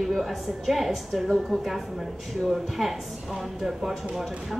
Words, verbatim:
We will suggest the local government to test on the bottled water company.